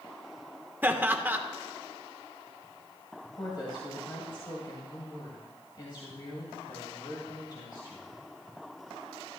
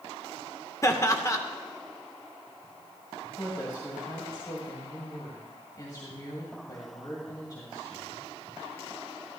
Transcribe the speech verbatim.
Porthos, with not spoken one word, answered merely by a word and a gesture.